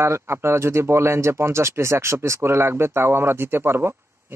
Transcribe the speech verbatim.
আর আপনারা যদি বলেন যে পঞ্চাশ পিস একশো পিস করে লাগবে, তাও আমরা দিতে পারবো।